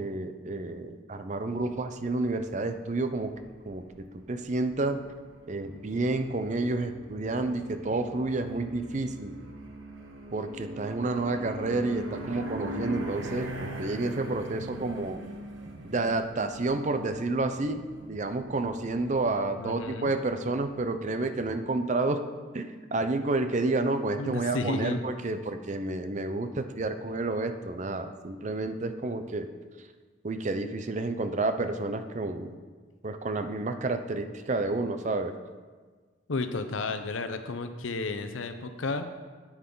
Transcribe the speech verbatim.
eh, eh, armar un grupo así en la universidad de estudio, como que, como que tú te sientas eh, bien con ellos estudiando y que todo fluya, es muy difícil, porque estás en una nueva carrera y estás como conociendo. Entonces estoy en ese proceso como de adaptación, por decirlo así, digamos, conociendo a todo tipo de personas, pero créeme que no he encontrado a alguien con el que diga, no, pues este voy a sí. poner porque, porque me, me gusta estudiar con él o esto, nada, simplemente es como que, uy, qué difícil es encontrar a personas con, pues, con las mismas características de uno, ¿sabes? Uy, total, yo la verdad como que en esa época